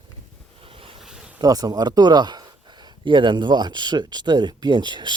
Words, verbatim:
To są Artura. jeden, dwa, trzy, cztery, pięć,